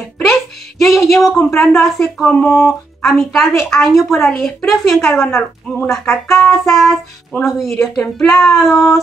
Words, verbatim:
AliExpress. Yo ya llevo comprando hace como a mitad de año por AliExpress. Fui encargando unas carcasas, unos vidrios templados,